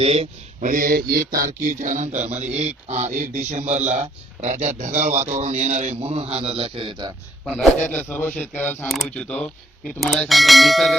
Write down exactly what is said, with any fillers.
म्हणजे एक तारखेच्या नंतर म्हणजे एक एक डिसेंबरला राज्यात ढगाळ वातावरण येणार आहे म्हणून हा अंदाज लक्षात येतात. पण राज्यातल्या सर्व शेतकऱ्याला सांगू इच्छितो की तुम्हाला सांगा निसर्ग